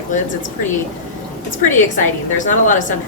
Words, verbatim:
lids. It's pretty, it's pretty exciting. There's not a lot of sun